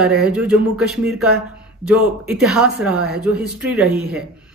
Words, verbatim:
है, जो जम्मू कश्मीर का जो इतिहास रहा है, जो हिस्ट्री रही है,